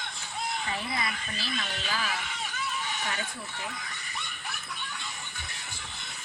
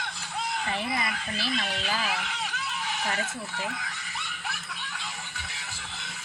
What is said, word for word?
தயிர் ஆட் பண்ணி நல்லா கரைச்சி விட்டு